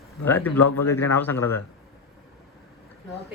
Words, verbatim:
बघा ती ब्लॉग बघितले नाव सांगला